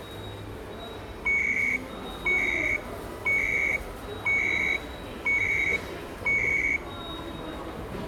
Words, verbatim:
(no speech)